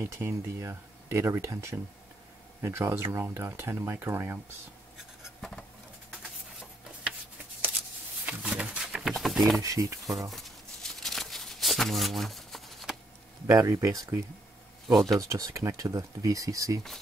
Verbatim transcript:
maintain the uh, data retention. It draws around uh, ten microamps. Yeah, here's the data sheet for a similar one. Battery basically, well, it does just connect to the, the V C C.